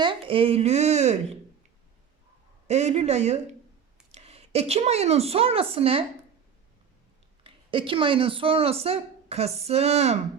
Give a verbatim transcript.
Eylül. Eylül ayı. Ekim ayının sonrası ne? Ekim ayının sonrası Kasım.